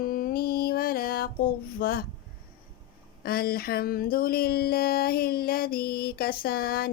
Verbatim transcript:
مني ولا قوة الحمد لله الذي كساني